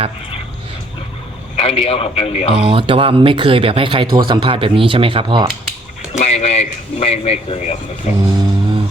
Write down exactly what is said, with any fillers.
ครับครั้งเดียวครับครั้งเดียวอ๋อแต่ว่าไม่เคยแบบให้ใครโทรสัมภาษณ์แบบนี้ใช่ไหมครับพ่อไม่ไม่ไม่ไม่เคยครับอ๋อ